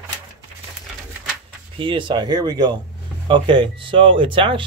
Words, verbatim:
P S I. Here we go. Okay, so it's actually